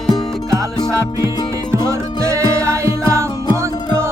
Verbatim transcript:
কাল সাপিনী ধরতে